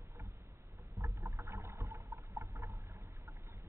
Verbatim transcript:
(no speech)